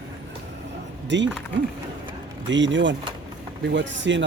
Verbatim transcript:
D. Mm. The new one. Been what seeing